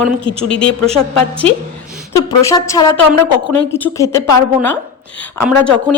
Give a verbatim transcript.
এখন খিচুড়ি দিয়ে প্রসাদ পাচ্ছি। তো প্রসাদ ছাড়া তো আমরা কখনোই কিছু খেতে পারবো না। আমরা যখনই